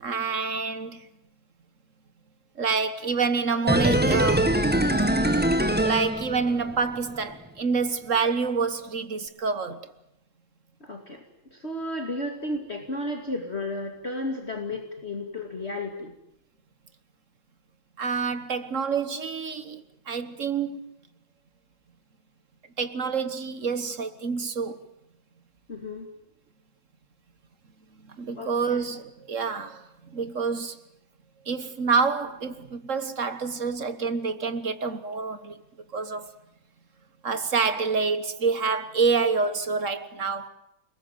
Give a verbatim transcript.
and like even in a money, um, like even in a Pakistan, Indus Valley was rediscovered. Okay. So, do you think technology r- turns the myth into reality? Uh, technology, I think technology, yes, I think so Mm-hmm. Okay. because yeah, because if now if people start to search again, they can get a more only because of uh, satellites. We have A I also right now.